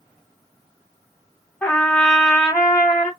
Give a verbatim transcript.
(no speech)